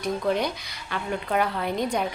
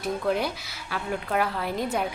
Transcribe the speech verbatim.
editing করে upload করা হয়নি, যার